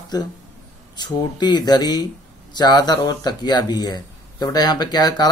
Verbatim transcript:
छोटी दरी, चादर और तकिया भी है। तो बेटा यहाँ पे क्या है,